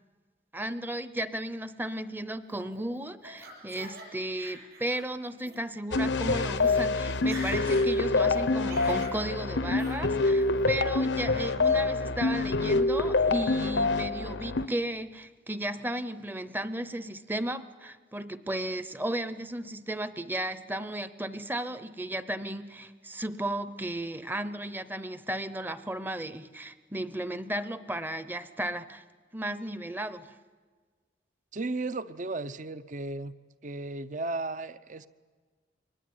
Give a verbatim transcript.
Android ya también lo están metiendo con Google, este, pero no estoy tan segura cómo lo usan. Me parece que ellos lo hacen como con código de barras, pero ya eh, una vez estaba leyendo y medio vi que, que ya estaban implementando ese sistema, porque pues obviamente es un sistema que ya está muy actualizado y que ya también supongo que Android ya también está viendo la forma de, de implementarlo para ya estar más nivelado. Sí, es lo que te iba a decir, que, que ya es